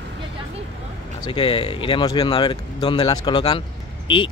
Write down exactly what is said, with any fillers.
Así que iremos viendo a ver dónde las colocan. Y